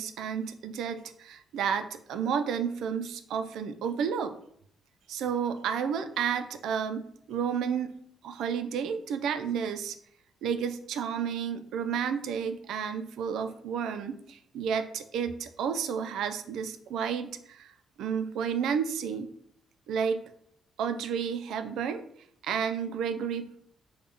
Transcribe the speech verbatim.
and that that modern films often overlook. So I will add um, Roman Holiday to that list. Like it's charming, romantic, and full of warmth. Yet it also has this quiet um, poignancy, like Audrey Hepburn and Gregory